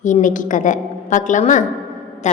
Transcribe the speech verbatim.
இன்னைக்கு கதை பார்க்கலாமா?